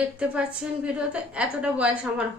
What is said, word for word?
দেখতে পাচ্ছেন ভিডিওতে এতটা বয়স আমার